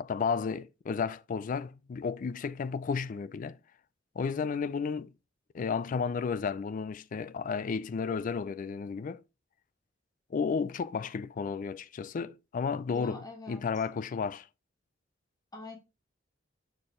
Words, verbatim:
Hatta bazı özel futbolcular o yüksek tempo koşmuyor bile. O yüzden hani bunun e, antrenmanları özel, bunun işte e, eğitimleri özel oluyor dediğiniz gibi. O, o çok başka bir konu oluyor açıkçası. Ama Ya doğru. evet. İnterval koşu var. Ay